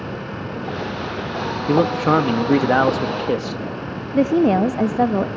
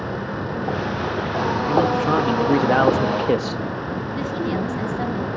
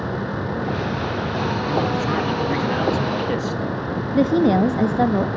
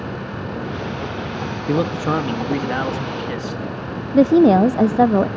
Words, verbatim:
You look charming. Agree to vows with a kiss. The females, as several